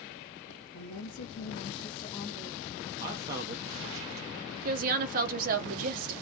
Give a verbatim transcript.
And Nancy came and took her arm over. I found it. Josiana felt herself in the gist.